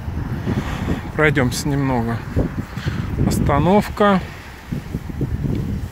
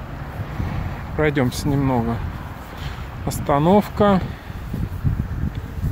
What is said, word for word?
Пройдемся немного. Остановка.